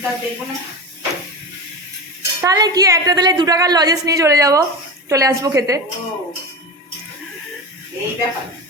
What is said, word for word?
দেখবো না তাহলে কি একটা দিলে দু টাকার লজেন্স নিয়ে চলে যাবো, চলে আসবো খেতে। এই ব্যাপার